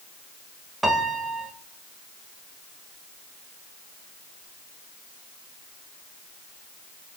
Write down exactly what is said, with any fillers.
(no speech)